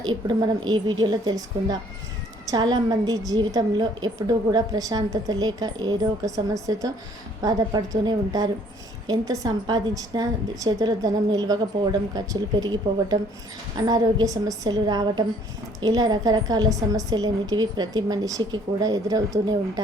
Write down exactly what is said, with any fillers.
ఇప్పుడు మనం ఈ వీడియోలో తెలుసుకుందాం. చాలామంది జీవితంలో ఎప్పుడూ కూడా ప్రశాంతత లేక ఏదో ఒక సమస్యతో బాధపడుతూనే ఉంటారు. ఎంత సంపాదించినా చేతిలో ధనం నిలవకపోవడం, ఖర్చులు పెరిగిపోవటం, అనారోగ్య సమస్యలు రావటం, ఇలా రకరకాల సమస్యలన్నిటివి ప్రతి మనిషికి కూడా ఎదురవుతూనే ఉంటాయి.